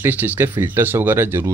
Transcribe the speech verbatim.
at least इसके filters वगैरह जरूर